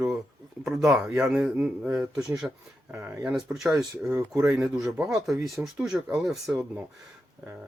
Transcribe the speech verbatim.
Да, я не, точніше, я не сперечаюсь, курей не дуже багато, вісім штучок, але все одно.